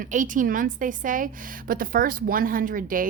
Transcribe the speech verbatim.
eighteen months, they say, but the first one hundred days